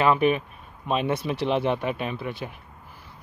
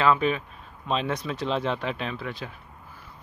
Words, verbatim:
यहाँ पे माइनस में चला जाता है टेम्परेचर।